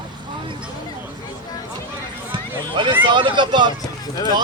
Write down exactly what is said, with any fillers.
Ali sağını kapat. Evet.